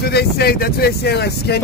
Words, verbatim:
That's what they say. That's what they say. Like skin.